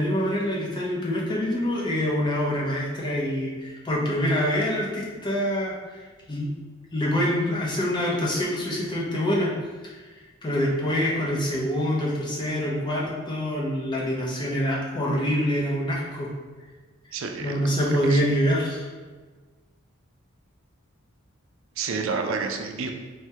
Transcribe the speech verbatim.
De la misma manera que está en el primer capítulo, es una obra maestra y por primera vez al artista le pueden hacer una adaptación suficientemente buena. Pero después, con el segundo, el tercero, el cuarto, la animación era horrible, era un asco. Sí. No, no se podía ni ver. Sí, la verdad que sí. Y